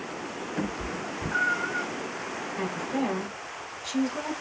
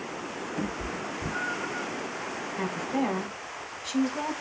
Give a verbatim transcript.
That's there. She's welcome.